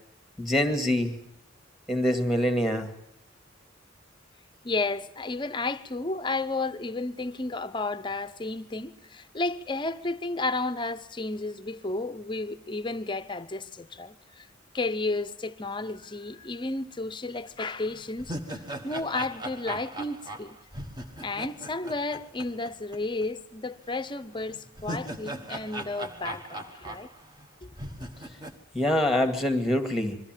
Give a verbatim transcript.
Gen Z in this millennia. Yes, even I too. I was even thinking about the same thing. Like everything around us changes before we even get adjusted, right? Careers, technology, even social expectations move at the lightning speed. And somewhere in this race, the pressure builds quietly in the background, right? Yeah, absolutely.